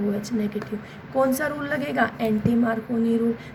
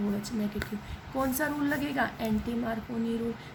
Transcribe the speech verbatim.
O H negative. कौन सा rule लगेगा? Anti Markovnikov rule.